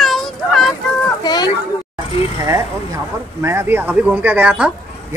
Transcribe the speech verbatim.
Thank you. है और यहाँ पर मैं अभी अभी घूम के गया था,